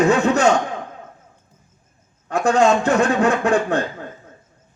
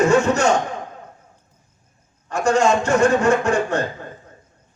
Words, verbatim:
हे सुद्धा आता आमच्यासाठी फरक पडत नाही.